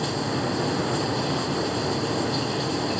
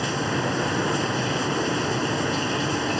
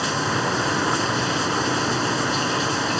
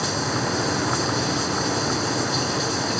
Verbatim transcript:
(no speech)